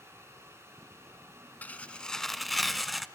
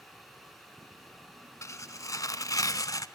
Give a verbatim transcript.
(no speech)